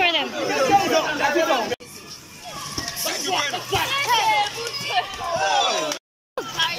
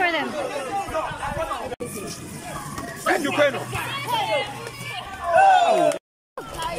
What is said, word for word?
For them. Thank you,